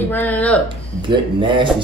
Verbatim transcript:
Running up. Good nasty